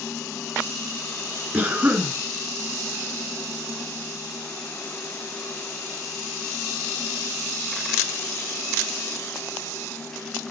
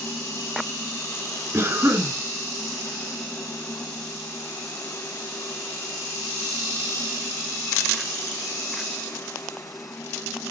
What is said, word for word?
(no speech)